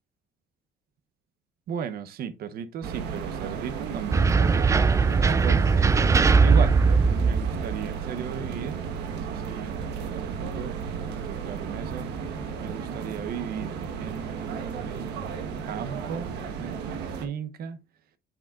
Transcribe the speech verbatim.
Bueno, sí, perritos sí, pero cerditos no me gustaría tener mascotas. Igual, me gustaría en serio vivir, eso sí, lo tengo súper claro en eso, me gustaría vivir en un campo, en una finca,